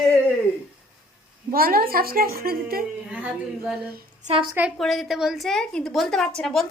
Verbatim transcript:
বলো সাবস্ক্রাইব করে দিতে। হ্যাঁ তুমি বলো সাবস্ক্রাইব করে দিতে বলছে, কিন্তু বলতে পারছে না। বলতে